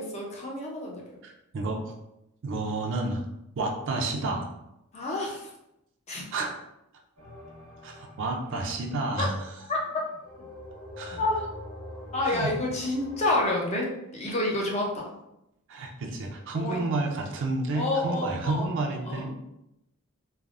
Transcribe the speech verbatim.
모르겠어요. 감이 하나도 안 잡혀요. 이거, 이거는 왔다 시다. 아, 왔다 시다. 아, 야, 이거 진짜 어려운데? 이거, 이거 좋았다. 그치? 한국말 같은데 어, 어, 한국말, 어, 한국말인데 어.